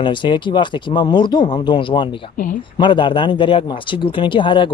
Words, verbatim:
نوشته یکی وقتی که من مردم هم دون جوان میگم مرا در دهن در یک مسجد گور کنن که هر یک